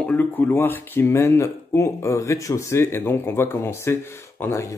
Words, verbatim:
le couloir qui mène au rez-de-chaussée. Et donc on va commencer en arrivant